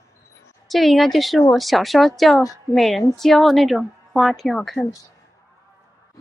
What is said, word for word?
这个应该就是我小时候叫美人蕉那种花，挺好看的。